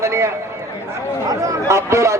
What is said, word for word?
Abdul